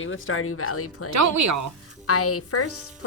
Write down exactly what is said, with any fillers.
with Stardew Valley playing. Don't we all? I first